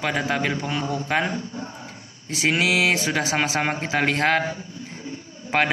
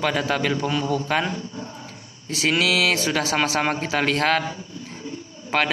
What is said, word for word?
Pada tabel pemupukan di sini sudah sama-sama kita lihat pada